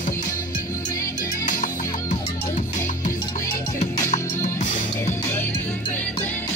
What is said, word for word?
(no speech)